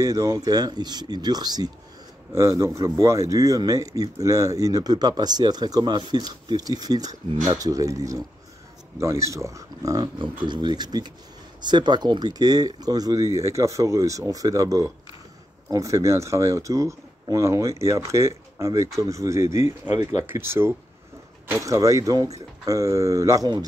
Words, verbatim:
Et donc, hein, il, il durcit. Euh, donc le bois est dur, mais il, le, il ne peut pas passer à travers comme un filtre, petit filtre naturel, disons, dans l'histoire. Hein. Donc je vous explique, c'est pas compliqué. Comme je vous dis, avec la foreuse, on fait d'abord, on fait bien le travail autour, on arrondit, et après, avec, comme je vous ai dit, avec la cul-de-saut, on travaille donc euh, l'arrondi.